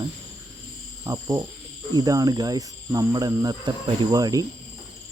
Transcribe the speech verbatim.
അപ്പോൾ ഇതാണ് ഗായ്സ് നമ്മുടെ ഇന്നത്തെ പരിപാടി.